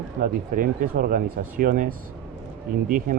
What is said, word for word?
las diferentes organizaciones indígenas